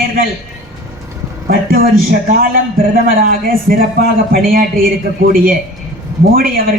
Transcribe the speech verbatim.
தேர்தல் பத்து வருஷ காலம் பிரதமராக சிறப்பாக பணியாற்றி இருக்கக்கூடிய மோடி அவர்கள்